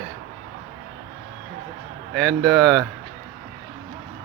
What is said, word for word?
And uh